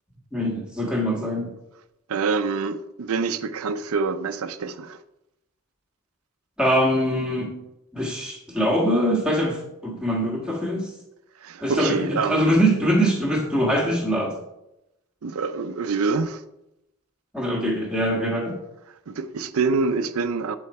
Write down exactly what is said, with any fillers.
So könnte man sagen. Ähm, bin ich bekannt für Messerstechen? Ähm, ich glaube, ich weiß nicht, ob ob man berühmt dafür ist. Ich glaube, Okay, ich- also du bist ähm, nicht, du bist nicht, du bist, du heißt nicht Vlad. äh, wie bitte? Okay, okay, okay. Ja, okay, weiter. Ich bin, ich bin